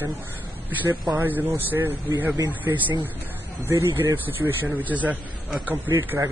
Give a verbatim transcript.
पिछले पाँच दिनों से we have been facing very grave situation which is a complete crack